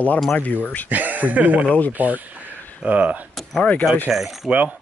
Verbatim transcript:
A lot of my viewers. We blew one of those apart. Uh, all right, guys. Okay. Well.